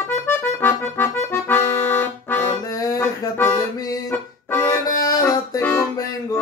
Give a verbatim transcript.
Aléjate de mí, que nada te convengo.